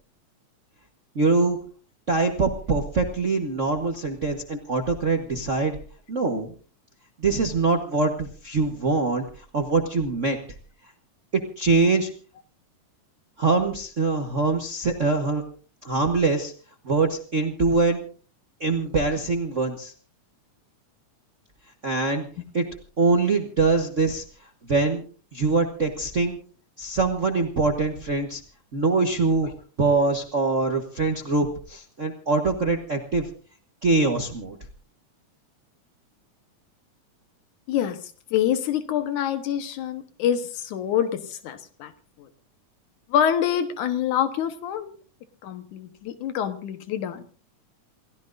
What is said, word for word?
You know, type a perfectly normal sentence and autocorrect decide, no, this is not what you want or what you meant. It changed harms, uh, harms, uh, har- harmless words into an embarrassing ones, and it only does this when you are texting someone important, friends, no issue, boss, or friends group, and autocorrect active chaos mode. Yes, face recognition is so disrespectful. One day it unlock your phone, it completely incompletely done.